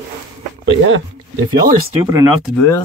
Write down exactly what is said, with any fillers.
But yeah, if y'all are stupid enough to do this,